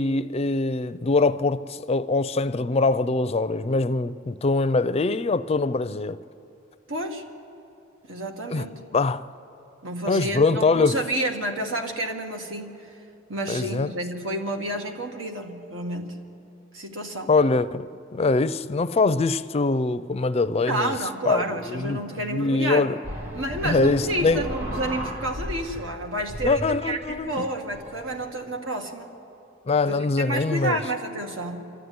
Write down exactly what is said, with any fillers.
eh, do aeroporto ao, ao centro demorava duas horas, mesmo estou em Madrid ou estou no Brasil. Pois, exatamente. Ah, Não mas fazia, pronto, não, não olha, sabias, não é? Pensavas que era mesmo assim. Mas sim, mas exato. ainda foi uma viagem comprida, realmente. Que situação. Olha, é isso, não fazes disto com Não, Madalenas, não, pá. claro, as pessoas não te querem E olha, envergonhar. Mas, mas é não isso, desistas, nem. não desanimes por causa disso. Ana. Vais ter Não, ainda não, não, viagens não. boas, vai-te correr bem noutra- na próxima. Não, Mas não tens de ter mais cuidado, desanimem, mais atenção.